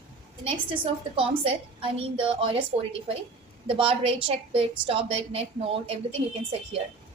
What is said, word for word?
The next is of the COM set, I mean the O R S four eighty-five. The baud rate, check bit, stop bit, net node, everything you can set here.